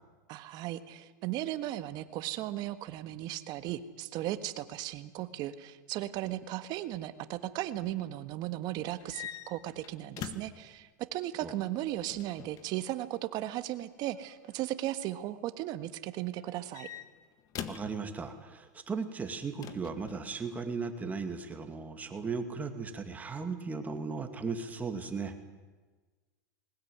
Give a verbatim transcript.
あはい。まあ寝る前はね、こう照明を暗めにしたり、ストレッチとか深呼吸、それからね、カフェインのない温かい飲み物を飲むのもリラックスに効果的なんですね。まあとにかくまあ無理をしないで小さなことから始めて、まあ続けやすい方法っていうのを見つけてみてください。わかりました。ストレッチや深呼吸はまだ習慣になってないんですけども、照明を暗くしたり、ハーブティーを飲むのは試せそうですね。